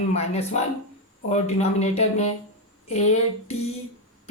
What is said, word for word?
minus one और denominator में A T